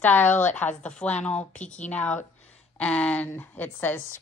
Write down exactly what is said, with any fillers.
style. It has the flannel peeking out, and it says